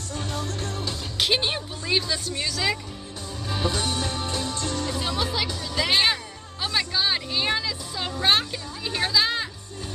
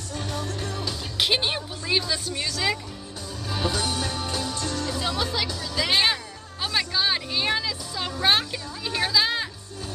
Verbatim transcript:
Can you believe this music? It's almost like we're there. Oh my god, Anne is so rocking. Do you hear that?